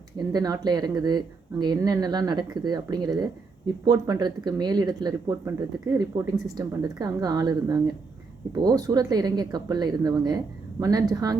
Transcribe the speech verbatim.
எந்த நாட்டில் இறங்குது, அங்கே என்னென்னலாம் நடக்குது அப்படிங்கிறத ரிப்போர்ட் பண்ணுறதுக்கு, மேல் இடத்துல ரிப்போர்ட் பண்ணுறதுக்கு, ரிப்போர்ட்டிங் சிஸ்டம் பண்ணுறதுக்கு அங்கே ஆள் இருந்தாங்க. இப்போது சூரத்தில் இறங்கிய கப்பலில் இருந்தவங்க மன்னர் ஜஹாங்கீர்